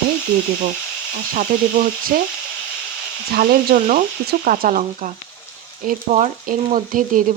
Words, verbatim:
মধ্যে দিয়ে দেব। আর সাথে দেব হচ্ছে ঝালের জন্য কিছু কাঁচা লঙ্কা। এরপর এর মধ্যে দিয়ে দেব